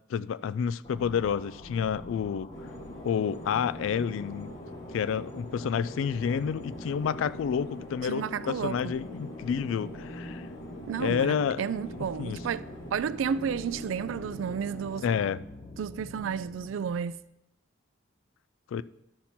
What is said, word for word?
as meninas superpoderosas. Tinha o, o A L, que era um personagem sem gênero, e tinha o Macaco Louco, que também tinha era outro personagem louco. incrível. Não, era... é muito bom. Tipo, olha o tempo e a gente lembra dos nomes dos, é. dos personagens, dos vilões. Foi...